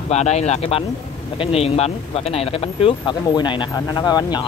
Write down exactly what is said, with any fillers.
Và đây là cái bánh, là cái niềng bánh, và cái này là cái bánh trước ở cái mui này nè, nó có bánh nhỏ